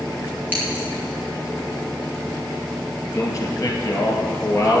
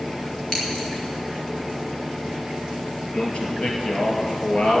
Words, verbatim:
Don't you think you ought to go out